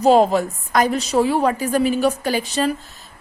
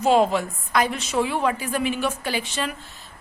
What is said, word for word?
vowels. I will show you what is the meaning of collection